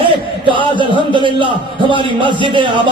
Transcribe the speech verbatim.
तो आज अल्हम्दुलिल्लाह हमारी मस्जिदें